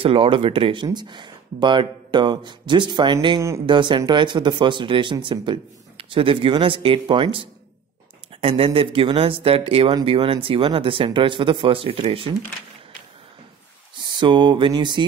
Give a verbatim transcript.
a lot of iterations, but uh, just finding the centroids for the first iteration is simple. So they've given us eight points, and then they've given us that A one, B one and C one are the centroids for the first iteration. So when you see